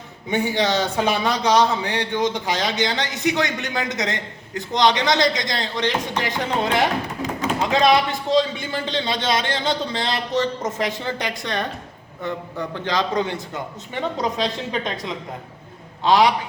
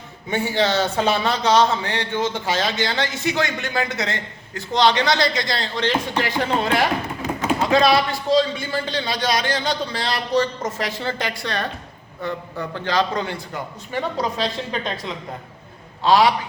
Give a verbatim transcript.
सालाना का हमें जो दिखाया गया ना, इसी को इम्प्लीमेंट करें, इसको आगे ना लेके जाएं। और एक सजेशन हो रहा है, अगर आप इसको इम्प्लीमेंट लेना जा रहे हैं ना, तो मैं आपको एक प्रोफेशनल टैक्स है पंजाब प्रोविंस का, उसमें ना प्रोफेशन पे टैक्स लगता है। आप